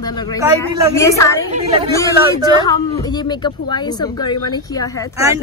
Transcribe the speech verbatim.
लग रही है, ये सारे ये जो हम ये मेकअप हुआ ये सब गरिमा ने किया है।